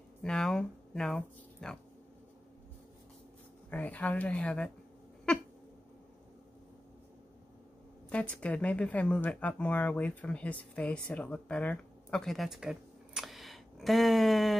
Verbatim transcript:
No, no, no. All right, how did I have it? That's good. Maybe if I move it up more away from his face, it'll look better. Okay, that's good. Then